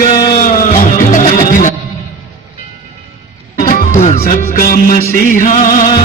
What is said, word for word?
सबका मसीहा